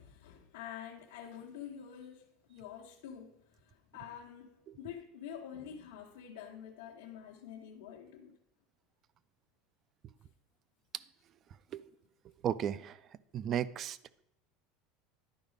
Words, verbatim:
and I want to hear yours too. Um, but we're only halfway done with our imaginary world, dude. Okay, next